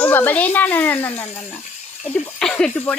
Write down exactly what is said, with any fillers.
ও বাবা রে, না না না না না না একটু একটু পরে